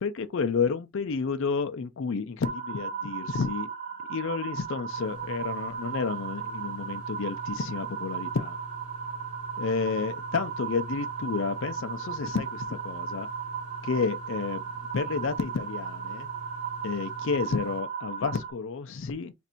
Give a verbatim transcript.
Perché quello era un periodo in cui, incredibile a dirsi, i Rolling Stones erano, non erano in un momento di altissima popolarità. Eh, tanto che addirittura, pensa, non so se sai questa cosa, che eh, per le date italiane eh, chiesero a Vasco Rossi